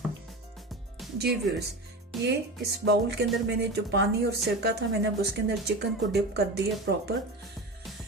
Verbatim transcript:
जी viewers, ये इस bowl के अंदर मैंने जो पानी और सिरका था, मैंने अब उसके अंदर चिकन को डिप कर दिया प्रॉपर।